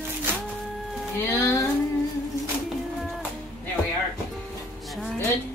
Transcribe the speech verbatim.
And there we are. That's good.